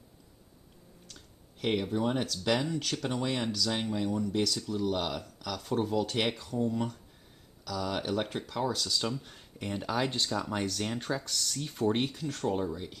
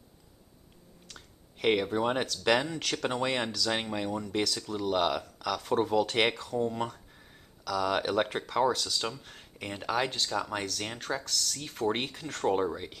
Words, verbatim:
Hey everyone, it's Ben chipping away on designing my own basic little uh, uh, photovoltaic home uh, electric power system, and I just got my Xantrex C forty controller right